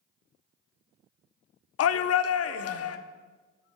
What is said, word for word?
Are you ready?